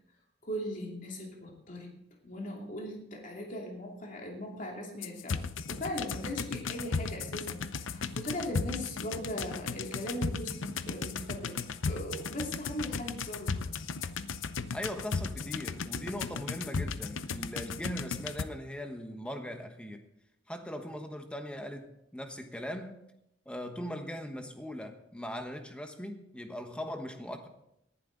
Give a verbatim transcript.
كل الناس اتوترت، وانا قلت اراجع الموقع الموقع الرسمي للجامعه، وفعلا ما كانش فيه اي حاجه اساسا، وطلعت الناس واخده الكلام البوست متفبرك، بس عملوا حاجه برضه. ايوه بتحصل كتير، ودي نقطة مهمة جدا. ال- الجهة الرسمية دايما هي المرجع الأخير، حتى لو في مصادر تانية قالت نفس الكلام. آه، طول ما الجهة المسؤولة ما أعلنتش رسمي يبقى الخبر مش مؤكد.